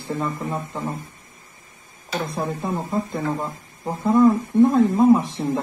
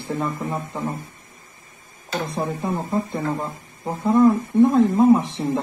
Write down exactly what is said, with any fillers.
して亡くなったの、殺されたのかっていうのがわからないまま死んだ